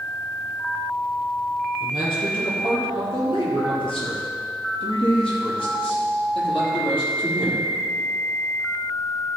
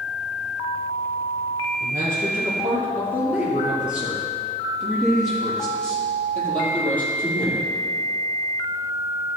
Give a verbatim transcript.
The master took apart the whole labor of the servant, three days for instance, and left the rest to him.